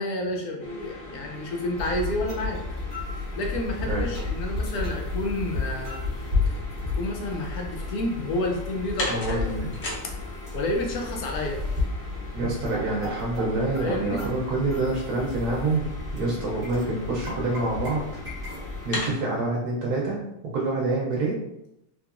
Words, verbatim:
يا باشا يعني شوف انت عايز ايه وانا معاك، لكن ما احبش ان انا مثلا اكون اكون مثلا مع حد في تيم وهو التيم ليدر والاقيه بيتشخص عليا. يا اسطى يعني الحمد لله يعني هو كل ده اشتغلت معاهم يا اسطى والله، بنخش كلنا مع بعض نتفق على واحد اتنين تلاته وكل واحد هيعمل ايه